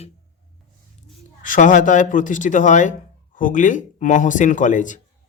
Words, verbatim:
সহায়তায় প্রতিষ্ঠিত হয় হুগলি মহসিন কলেজ।